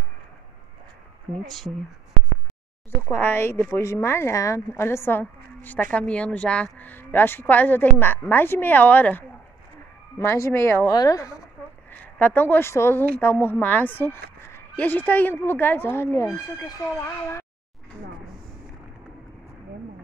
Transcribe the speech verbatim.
Bonitinha. Do Quai, depois de malhar, olha só, está caminhando já. Eu acho que quase já tem mais de meia hora. Mais de meia hora. Tá tão gostoso, tá um mormaço. E a gente tá indo pro lugar, olha. Isso que é só lá, lá. Não.